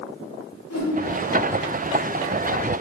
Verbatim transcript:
(no speech)